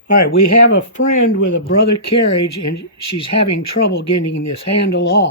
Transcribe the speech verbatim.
All right, we have a friend with a brother carriage, and she's having trouble getting this handle off.